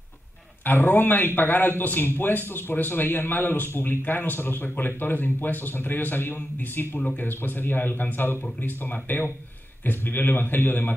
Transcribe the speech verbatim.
a Roma y pagar altos impuestos. Por eso veían mal a los publicanos, a los recolectores de impuestos. Entre ellos había un discípulo que después sería alcanzado por Cristo, Mateo, que escribió el Evangelio de Mateo.